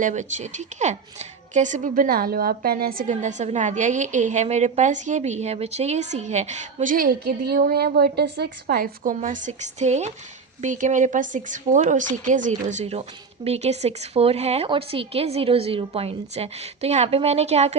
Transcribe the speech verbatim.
बच्चे, ठीक है, कैसे भी बना लो आप। मैंने ऐसे गंदा सा बना दिया। ये ए है मेरे पास, ये बी है बच्चे, ये सी है। मुझे ए के दिए हुए हैं वर्टेक्स फाइव कोमा सिक्स थे, बी के मेरे पास सिक्स फोर और सी के ज़ीरो ज़ीरो। बी के सिक्स फोर है और सी के ज़ीरो ज़ीरो पॉइंट्स हैं। तो यहाँ पे मैंने क्या कर